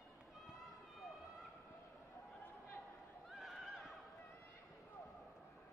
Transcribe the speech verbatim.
(no speech)